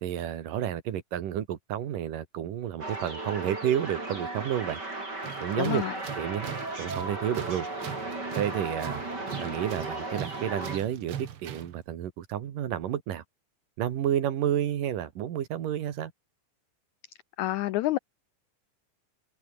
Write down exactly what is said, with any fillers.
Thì, à, rõ ràng là cái việc tận hưởng cuộc sống này là cũng là một cái phần không thể thiếu được trong cuộc sống, đúng hông bạn? Cũng Đúng giống như rồi. tiệm nhá, cũng không thể thiếu được luôn. Thế thì, à, bạn nghĩ là bạn sẽ đặt cái ranh giới giữa tiết kiệm và tận hưởng cuộc sống nó nằm ở mức nào? năm mươi năm mươi hay là bốn mươi sáu mươi hay sao? À, đối với mình